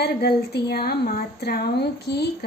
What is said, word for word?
गलतियां मात्राओं की